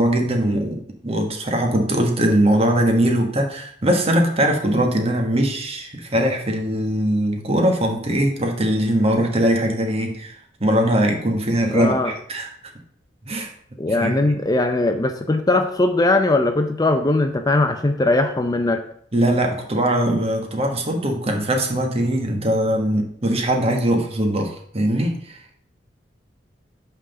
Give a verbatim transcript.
جدا، و- وبصراحة كنت قلت الموضوع ده جميل وبتاع. بس أنا كنت عارف قدراتي إن أنا مش فالح في الكورة، فقمت إيه رحت للجيم أو رحت لأي حاجة تانية إيه مرنها يكون فيها الرمق. اه يعني انت يعني بس كنت بتعرف تصد يعني، ولا كنت بتقف جون انت فاهم عشان تريحهم منك؟ لا لا، كنت بعرف كنت بعرف أصد، وكان في نفس الوقت إيه أنت مفيش حد عايز يقف يصد أصلا، فاهمني؟